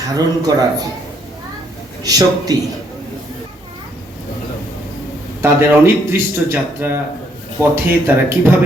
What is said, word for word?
ধারণ করার শক্তি, তাদের অনির্দিষ্ট যাত্রা পথে তারা কিভাবে